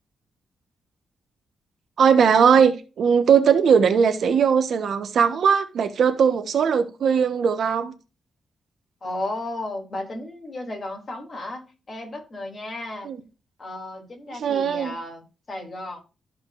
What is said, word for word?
Ôi bà ơi, ừ, tôi tính dự định là sẽ vô Sài Gòn sống á, bà cho tôi một số lời khuyên được không? Ồ, bà tính vô Sài Gòn sống hả? Em bất ngờ nha. Ừ. Ờ, chính ra thì Ừ. à, Sài Gòn